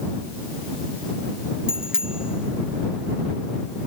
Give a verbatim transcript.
(no speech)